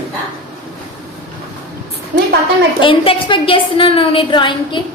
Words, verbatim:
ఎంత ఎక్స్పెక్ట్ చేస్తున్నావు నీ డ్రాయింగ్ కి?